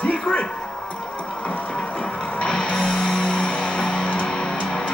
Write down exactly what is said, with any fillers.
Secret!